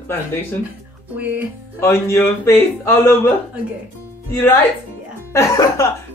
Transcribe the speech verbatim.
foundation? We... on your face, all over? Okay. You right? Yeah.